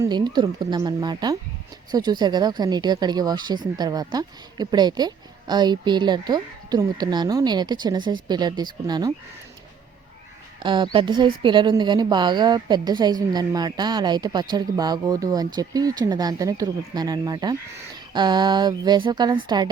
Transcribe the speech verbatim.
దీన్ని తురుముకుందాం అన్నమాట. సో చూసారు కదా, ఒకసారి నీట్గా కడిగి వాష్ చేసిన తర్వాత ఇప్పుడైతే ఈ పీలర్తో తురుముతున్నాను. నేనైతే చిన్న సైజ్ పీలర్ తీసుకున్నాను. పెద్ద సైజ్ పీలర్ ఉంది కానీ బాగా పెద్ద సైజు ఉందన్నమాట. అలా అయితే పచ్చడికి బాగోదు అని చెప్పి చిన్న దాంతోనే తురుముతున్నాను అనమాట. వేసవికాలం స్టార్ట్